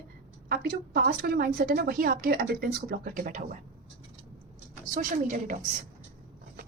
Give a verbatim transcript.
आपकी जो पास्ट का जो माइंडसेट है ना, वही आपके एम्बिटेंस को ब्लॉक करके बैठा हुआ है। Social media detox,